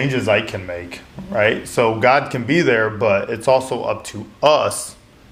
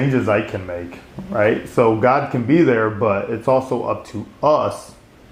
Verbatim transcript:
changes I can make, right? So God can be there, but it's also up to us